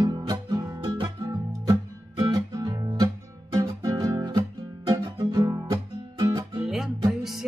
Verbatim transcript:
Лентой